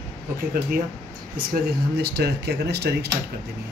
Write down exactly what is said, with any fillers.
Okay कर दिया। इसके बाद हमने क्या करना है, स्टरिंग स्टार्ट कर देनी है।